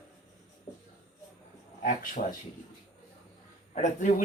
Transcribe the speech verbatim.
একশো আশি ডিগ্রি। একটা ত্রিভুজ